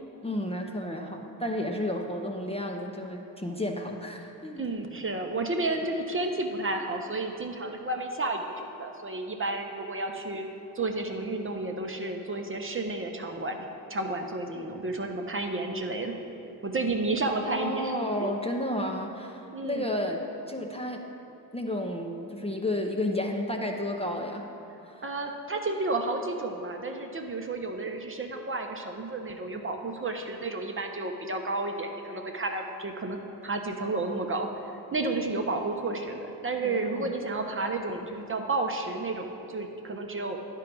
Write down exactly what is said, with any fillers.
嗯，那特别好，但是也是有活动量的，就是挺健康。嗯，是我这边就是天气不太好，所以经常就是外面下雨什么的，所以一般如果要去做一些什么运动，也都是做一些室内的场馆场馆做一些运动，比如说什么攀岩之类的。我最近迷上了攀岩。哦，真的吗？那嗯，个就是它那种就是一个一个岩大概多高呀？呃，它其实有好几种嘛，但是就比如说有的人是身上挂一个绳子那种有保护措施那种，一般就比较高一点，你可能会看到就可能爬几层楼那么高，那种就是有保护措施的。但是如果你想要爬那种就是叫抱石那种，就可能只有